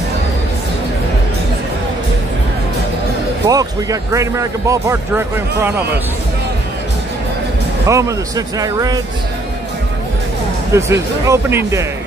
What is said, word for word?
Folks, we got Great American Ballpark directly in front of us. Home of the Cincinnati Reds. This is opening day.